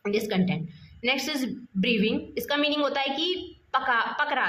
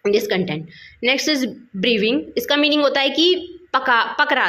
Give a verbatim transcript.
This content. Next is briefing, इसका meaning होता है कि पका पक रहा